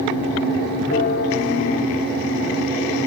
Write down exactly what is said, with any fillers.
(no speech)